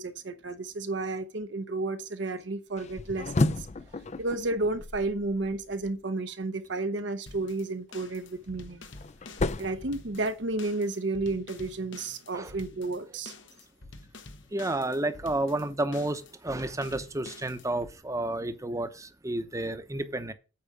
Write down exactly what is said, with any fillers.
et cetera. This is why I think introverts rarely forget lessons because they don't file moments as information, they file them as stories encoded with meaning. And I think that meaning is really intelligence of introverts. Yeah, like uh, one of the most uh, misunderstood strength of uh, introverts is their independence.